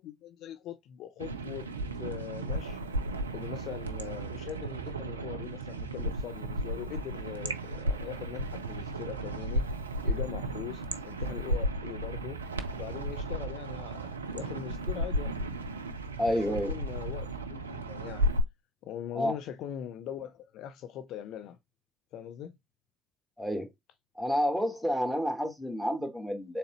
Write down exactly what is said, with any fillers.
يكون زي خطب خطوة آه، مشي اللي مثلا آه، مش قادر يجيبها من هو ليه مثلا مكلف صعب بالنسبة له قدر آه، ياخد منحة ماجستير أكاديمي يجمع فلوس يمتحن الأو ار بي برضه وبعدين يشتغل يعني ياخد ماجستير عادي يعني مش ايوه ايوه هيكون آه، وقت طويل يعني وما اه أظنش هيكون دوت يعني أحسن خطة يعملها فاهم قصدي؟ ايوه. انا بص يعني انا حاسس ان عندكم ال-